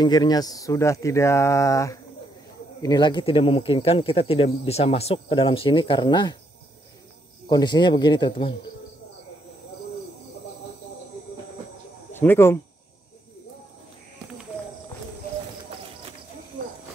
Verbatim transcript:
Pinggirnya sudah tidak ini lagi, tidak memungkinkan, kita tidak bisa masuk ke dalam sini karena kondisinya begini teman-teman. Assalamualaikum.